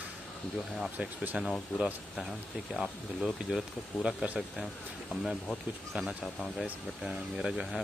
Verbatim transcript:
जो है आपसे एक्सप्रेशन है वो पूरा हो सकता है। ठीक है, आप लोगों की ज़रूरत को पूरा कर सकते हैं। अब मैं बहुत कुछ करना चाहता हूँ गाइस, बट मेरा जो है